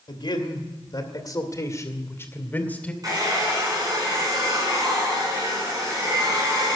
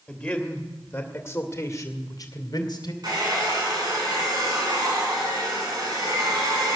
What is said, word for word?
Again, that exultation which convinced him